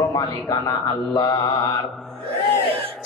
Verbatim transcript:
মালিকানা আল্লাহর।